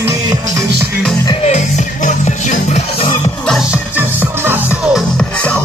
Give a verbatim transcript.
(no speech)